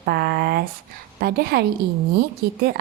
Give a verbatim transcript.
Pas. Pada hari ini kita